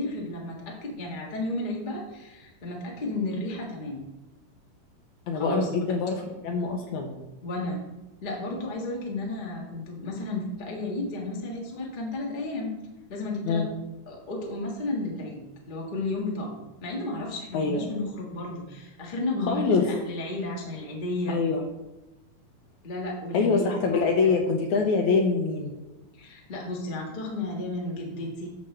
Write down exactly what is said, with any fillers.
لمّا أتأكد يعني على تاني يوم العيد بقى، لمّا أتأكد إن الريحة تمام. أنا باقرف خلاص جدًا، باقرف من الشم أصلًا. وأنا، لأ برضه عايزة أقول لِك إن أنا كنت مثلًا في أي عيد يعني مثلًا العيد الصغير كان تلات أيام، لازم أجيب تلات إمم. أطقم مثلًا للعيد، اللي هو كل يوم بطقم، مع إني ما أعرفش إحنا ما كناش أيوه. بنخرج برضه، آخرنا بنروح خالص. لأهل العيلة عشان العيدية. أيوه. لا، لأ أيوه صح، وبالعيدية طب العيدية كنتِ بتاخدي عيدية من مين؟ لأ بُصّي، أنا كنت باخد العيدية من جدتي.